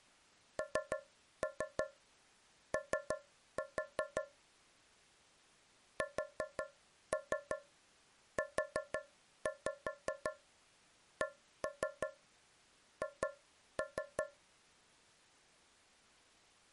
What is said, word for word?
(no speech)